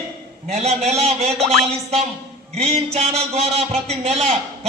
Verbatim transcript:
నెల నెల వేతనాలు ఇస్తాం. గ్రీన్ ఛానల్ ద్వారా ప్రతి నెల